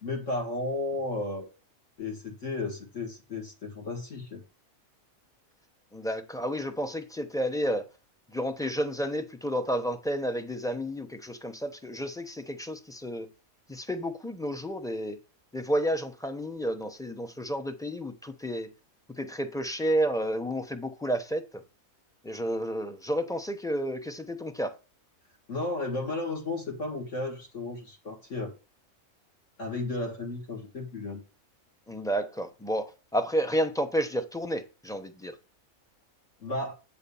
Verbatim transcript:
mes parents, heu et c'était, c'était c'était c'était fantastique. D'accord. Ah oui, je pensais que tu y étais allé euh, durant tes jeunes années, plutôt dans ta vingtaine, avec des amis ou quelque chose comme ça, parce que je sais que c'est quelque chose qui se, qui se fait beaucoup de nos jours, des, des voyages entre amis euh, dans ces, dans ce genre de pays où tout est, tout est très peu cher, euh, où on fait beaucoup la fête. Et je, j'aurais pensé que, que c'était ton cas. Non et ben, malheureusement, c'est pas mon cas justement, je suis parti, heu, avec de la famille quand j'étais plus jeune. D'accord. Bon, après, rien ne t'empêche d'y retourner, j'ai envie de dire. Bah,